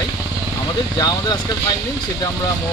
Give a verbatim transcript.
আমাদের যা আমাদের আজকের ফাইন্ডিং সেটা আমরা